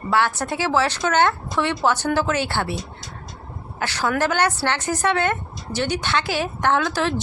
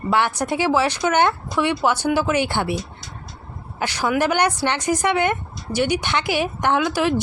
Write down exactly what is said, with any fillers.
বাচ্চা থেকে বয়স্করা খুবই পছন্দ করেই খাবে। আর সন্ধ্যাবেলা স্ন্যাক্স হিসাবে যদি থাকে তাহলে তো